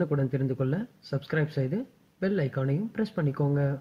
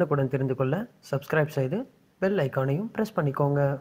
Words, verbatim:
உடனுக்குடன் தெரிந்து கொள்ள சப்ஸ்கிரைப் செய்து பெல் ஐகானையும் பிரஸ் பண்ணிக்கோங்க.